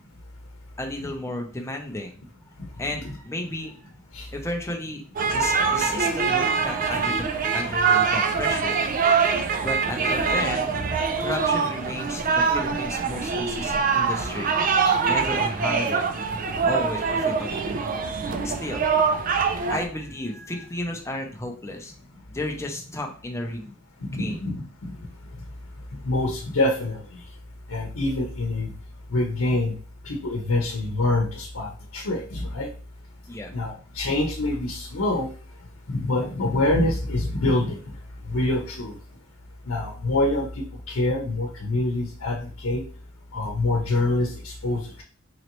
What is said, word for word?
a little more demanding, and maybe eventually the, s- the system will crack under the, under the pressure. But until then, corruption remains the Philippines' most consistent industry, never on holiday, always profitable. Still, I believe Filipinos aren't hopeless. They're just stuck in a rigged game. Most definitely. And even in a rigged game, people eventually learn to spot the tricks, right? Yeah. Now, change may be slow, but awareness is building real truth. Now, more young people care, more communities advocate, uh, more journalists expose the